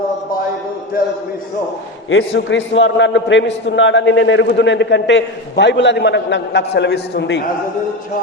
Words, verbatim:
యేసుక్రీస్తు వారు నన్ను ప్రేమిస్తున్నాడని నేను ఎరుగుదును, ఎందుకంటే బైబిల్ అది మనకు నాకు సెలవిస్తుంది.